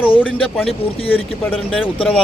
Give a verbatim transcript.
റോഡിന്റെ പണി പൂർത്തീകരിക്കപ്പെടേണ്ട ഉത്തരവാദിത്വം